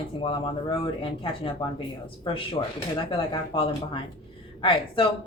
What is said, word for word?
while I'm on the road and catching up on videos for sure, because I feel like I've fallen behind. All right, so